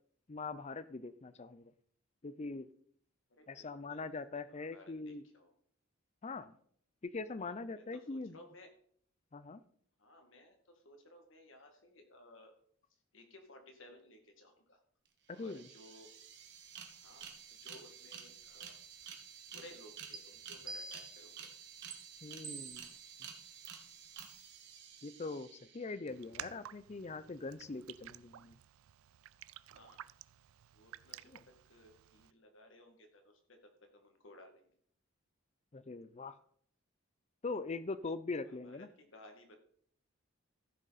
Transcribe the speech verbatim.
महाभारत भी देखना चाहूंगा, क्योंकि ऐसा माना जाता है कि हाँ, क्योंकि ऐसा माना मैं जाता है तो कि ये, सोच रहा हूँ मैं हाँ हाँ। हाँ मैं तो सोच रहा हूँ मैं यहाँ से ए के फोर्टी सेवन लेके जाऊंगा। अरे और जो हाँ जो उनमें अ, बुरे लोग थे उनके ऊपर अटैक करूंगा। हम्म, ये तो सही आइडिया दिया यार आपने कि यहाँ से गन्स लेके चलेंगे हम। हाँ वो अपना जब तक तीर लगा रहे होंगे धनुष पे तब तक हम उनको उड़ा देंगे। अरे वाह, तो एक दो तोप भी रख लेंगे ना। महाभारत की कहानी बन